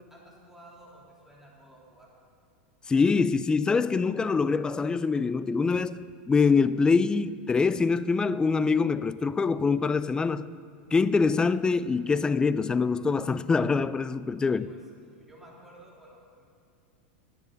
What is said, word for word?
¿Has jugado o te suena el modo jugar? Sí, sí, sí. Sabes que nunca lo logré pasar, yo soy medio inútil. Una vez en el Play tres, si no estoy mal, un amigo me prestó el juego por un par de semanas. Qué interesante y qué sangriento. O sea, me gustó bastante, la verdad, parece súper chévere. Pues yo me acuerdo, bueno,